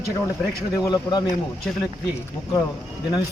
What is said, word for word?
ప్రేక్షక దేవుళ్ళకు కూడా మేము చేతులెత్తి మొక్క వినవిస్తున్నాం.